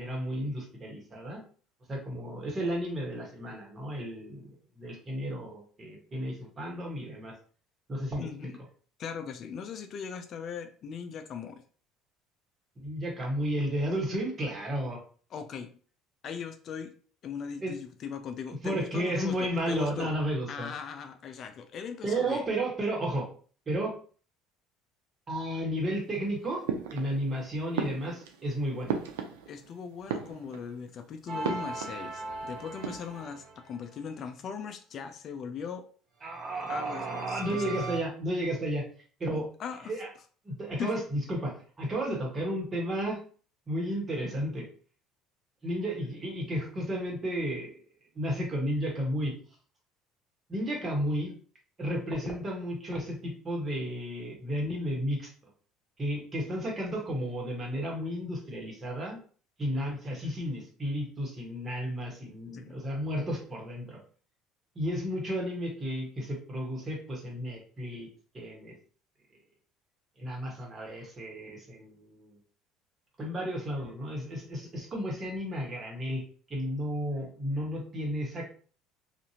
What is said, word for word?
era muy industrializada. O sea, como es el anime de la semana, ¿no? El del género que tiene ahí su fandom y demás. No sé si me Mm, explico. claro que sí. No sé si tú llegaste a ver Ninja Kamui. Ninja Kamui, el de Adult Swim, claro. Ok, ahí yo estoy en una Es disyuntiva contigo. ¿Te gustó o no porque te es muy gustó? ¿Te malo, no, no gustó? me gustó. Ah, exacto. Él empezó Pero, bien. pero, pero, ojo, pero a nivel técnico, en animación y demás, es muy bueno. Estuvo bueno como desde el capítulo uno al seis. Después que empezaron a, a convertirlo en Transformers, ya se volvió algo Ah, no llegué hasta desastroso. allá, no llegué hasta allá. Pero Ah, eh, acabas, disculpa, acabas de tocar un tema muy interesante. Ninja, y, y- y que justamente nace con Ninja Kamui. Ninja Kamui representa mucho ese tipo de, de anime mixto, que, que están sacando como de manera muy industrializada, sin, al- así sin espíritu, sin alma, sin, o sea, muertos por dentro. Y es mucho anime que, que se produce pues en Netflix, en, este, en Amazon a veces, en, en varios lados, ¿no? Es, es, es, es como ese anime a granel que no, no, no tiene esa